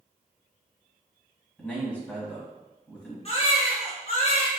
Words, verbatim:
The name is Bella with an